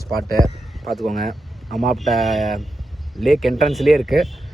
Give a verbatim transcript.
Spot பார்த்துக்கோங்க. அம்மாப்ட லேக் என்ட்ரன்ஸ்லேயே இருக்குது.